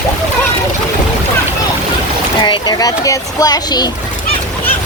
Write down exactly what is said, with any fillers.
Alright, they're about to get splashy.